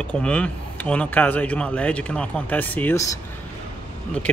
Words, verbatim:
comum, ou no caso aí de uma L E D que não acontece isso, do que